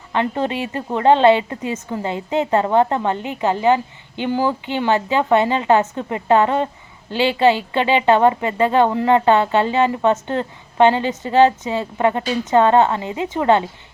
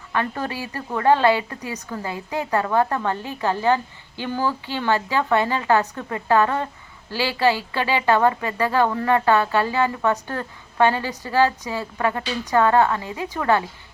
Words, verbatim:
అంటూ రీతు కూడా లైట్ తీసుకుంది. అయితే తర్వాత మళ్ళీ కళ్యాణ్ ఇమ్ముకి మధ్య ఫైనల్ టాస్క్ పెట్టారో లేక ఇక్కడే టవర్ పెద్దగా ఉన్న కళ్యాణ్ ఫస్ట్ ఫైనలిస్ట్గా ప్రకటించారా అనేది చూడాలి.